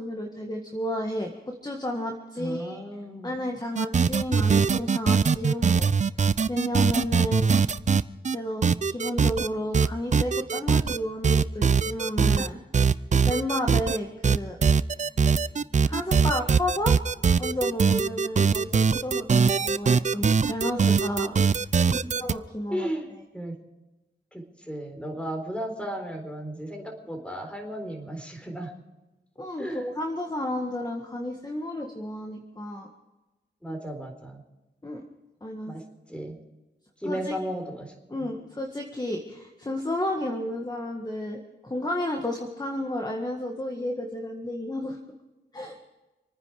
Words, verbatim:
를 되게 좋아해. 고추장아찌, 아. 마늘장아찌, 마늘통장아찌 이런 거. 왜냐면은 내가 기본적으로 간이 세고 짠맛이 좋아하는 것도 있지만은 맨밥에 그 한 숟가락 퍼서 얹어 먹으면은 더 씹어먹는 밸런스가 진짜 막힌 것 같아. 응, 그치. 너가 부산 사람이라 그런지 생각보다 할머니 입맛이구나. 응, 경상도 사람들은 간이 센 거를 좋아하니까. 맞아, 맞아. 응, 아니 난 맛있지. 김에 싸 솔직, 먹어도 맛있고. 응, 솔직히 슴슴하게 먹는 사람들 건강에는 더 좋다는 걸 알면서도 이해가 잘 안 되긴 하고.